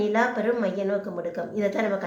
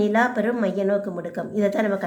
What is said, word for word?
நிலா பெறும் மைய நோக்கு முடுக்கம். இதை தான் நம்ம